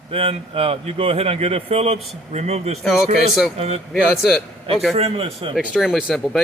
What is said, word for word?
Then uh, you go ahead and get a Phillips, remove this two oh, okay, screws, so, and it, yeah, that's it. Okay. Extremely simple. Extremely simple.